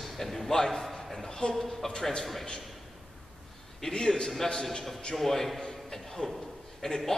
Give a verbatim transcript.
and new life and the hope of transformation. It is a message of joy and hope, and it